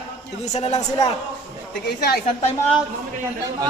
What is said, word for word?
Tig-isa na lang sila. Tig-isa, isang time out. Isang time out.